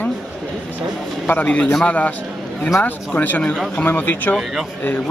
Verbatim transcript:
para videollamadas y demás, conexión, como hemos dicho, eh,